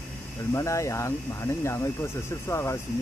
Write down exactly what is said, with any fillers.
얼마나 양, 많은 양의 버섯을 수확할 수 있는